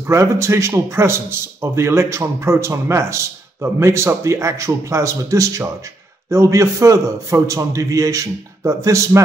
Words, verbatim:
gravitational presence of the electron-proton mass that makes up the actual plasma discharge, there will be a further photon deviation that this mass